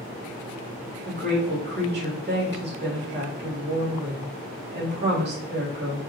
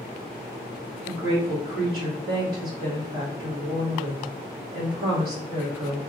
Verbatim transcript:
The grateful preacher thanked his benefactor warmly and promised the pair go.